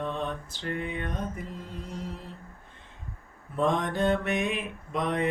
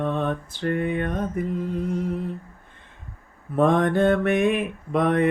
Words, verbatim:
യാത്രയതിൽ മനമേ ഭയ